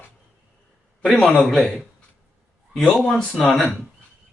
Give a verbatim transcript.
பிரியமானவர்களே, யோவான் ஸ்நானன்